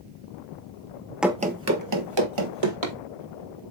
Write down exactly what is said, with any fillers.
(no speech)